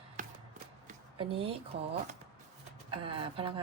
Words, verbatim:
วันนี้ขออ่าพลังงาน